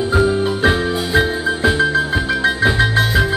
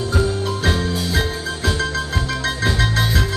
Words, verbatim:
(no speech)